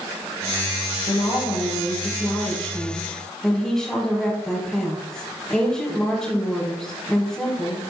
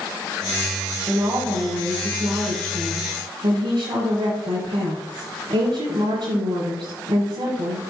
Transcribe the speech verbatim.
In all languages knowledge came, and he shall direct thy paths. Ancient marching orders, and simple